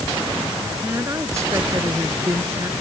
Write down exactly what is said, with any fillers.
Had I expected a rebuke